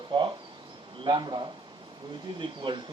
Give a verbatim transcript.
of lambda which is equal to